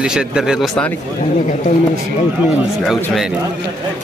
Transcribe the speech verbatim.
اللي شاد الدري الوسطاني؟ هذاك عطاونا سبعة وثمانين. سبعة وثمانين.